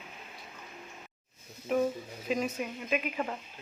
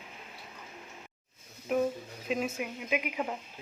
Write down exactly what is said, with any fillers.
to finishing. এতিয়া কি খাবা?